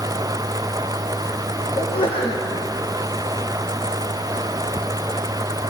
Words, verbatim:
(no speech)